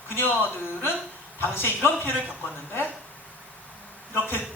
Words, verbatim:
그녀들은 당시에 이런 피해를 겪었는데 이렇게